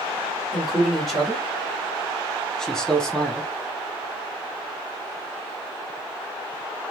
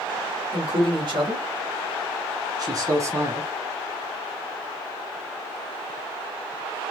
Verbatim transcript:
including each other. She still smiled.